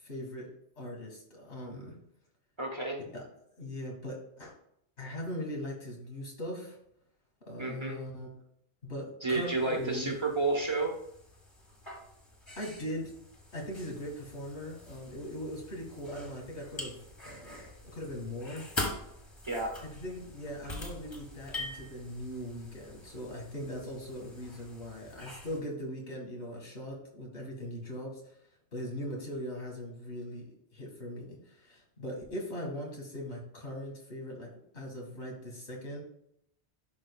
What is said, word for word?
favorite artist. Um, Okay. yeah, yeah, but I haven't really liked his new stuff. hmm Uh, but Did you like the currently, Super Bowl show? I did. I think he's a great performer. Um, it, it was pretty cool. I don't know. I think I could have, uh, could have been more. Yeah. I think, yeah, I'm not really that into the new weekend, so I think that's also a reason why I still give the weekend, you know, a shot with everything he drops, but his new material hasn't really hit for me. But if I want to say my current favorite, like as of right this second,